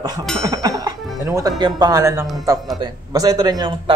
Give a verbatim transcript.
Nalimutan ko yung pangalan ng top na to eh. Basta ito rin yung top